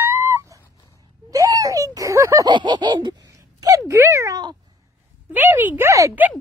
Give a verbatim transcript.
Very good. Good girl. Very good. Good